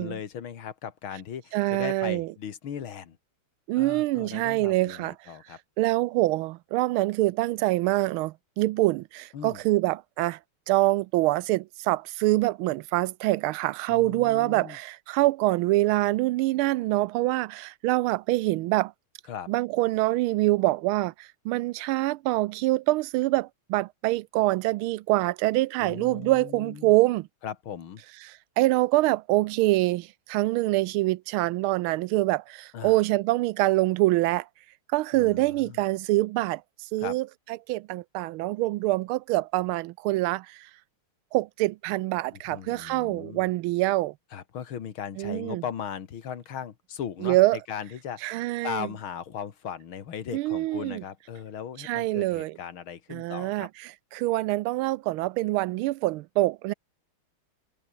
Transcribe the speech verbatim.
เลยใช่ไหมครับกับการที่ใชจะได้ไป่ ดิสนีย์แลนด์? อืเอม อ ๆ แล้ใชว่เรื่องราวเปเลย็นคยังไ่งะ ต่อครับ? แล้ว โอ้โฮ รอบนั้นคือตั้งใจมากเนาะ ญี่ปุ่น ก็คอืม ือแบบ อะ จองตั๋วเสร็จสรรพซื้อแบบเหมือน fast track อะค่ะ เขอื้าด้วยว่าแบบม เข้าก่อนเวลานู่นนี่นั่นเนาะ เพราะว่าเราอะไปเห็นแบบ ครับ บางคนเนาะรีวิวบอกว่า "มันช้า ต่อคิว ต้องซื้อแบบบัตรไปก่อนจะดีกว่า จะได้ถอ่ืายรูปด้วยม คุ้ม ๆ" ครับผม ไอ้เราก็แบบ โอเค ครั้งหนึ่งในชีวิตฉันตอนนั้น คือแบบ อโอ้ า ฉันต้องมีการลงทุนแล้ว ก็คอือได้มีกา ารซื้อบัตร ซื้อครับ แพ็กเกจต่าง ๆ เนาะ รวม ๆ ก็เกือบประมาณคนละ หกเจ็ดพัน บาทคอื้อฮ่ะ ืเพื่อเข้าอ วันเดียว ครับ ก็คือมีการอืใช้งบปม ระมาณที่ค่อนข้างสูงเเนาะ ยอะ ในการที่จะใชตาม่ หาความฝันในวัยเอด็ืกของคุณม น่ะครับ เออ แล้ว ใชมั่นเกิเลย ดเหตุการณ์อะไรขอึา ้นต่อครับ? คือวันนั้นต้องเล่าก่อนว่าเป็นวันที่ฝนตก และ